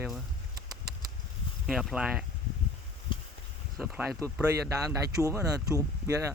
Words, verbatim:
nghe apply apply tôi spray đá đá chúm là chúm biết